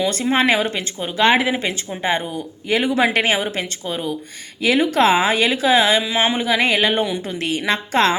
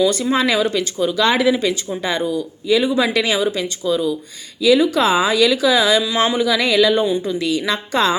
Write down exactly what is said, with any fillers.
సింహాన్ని ఎవరు పెంచుకోరు, గాడిదని పెంచుకుంటారు. ఎలుగుబంటిని ఎవరు పెంచుకోరు. ఎలుక ఎలుక మామూలుగానే ఇళ్లలో ఉంటుంది. నక్క